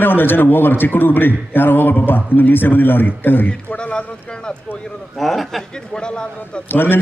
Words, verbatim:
ಒಂದಷ್ಟು ಜನ ಹೋಗೋರು, ಚಿಕ್ಕ ಹುಡುಗರು ಬಿಡಿ, ಯಾರೋ ಹೋಗೋ ಪಾಪ, ಇನ್ನು ಮೀಸೆ ಬಂದಿಲ್ಲ ಅವ್ರಿಗೆ ಕೆಲವರಿಗೆ.